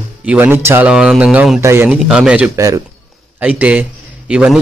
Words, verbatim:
ఇవన్నీ చాలా ఆనందంగా ఉంటాయని ఆమె చెప్పారు. అయితే ఇవన్నీ